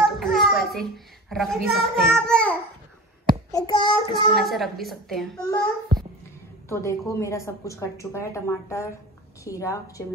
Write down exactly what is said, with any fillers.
हम इसको ऐसे रख भी सकते हैं, इसको ऐसे रख भी सकते हैं। तो देखो मेरा सब कुछ कट चुका है, टमाटर, खीरा,